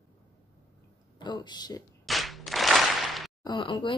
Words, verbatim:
Oh shit. Oh, I'm going